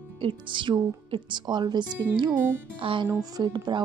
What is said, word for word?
It's you, it's always been you. I know fit brow